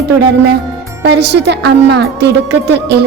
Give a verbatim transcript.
തുടർന്ന് പരിശുദ്ധ അമ്മ തിടുക്കത്തിൽ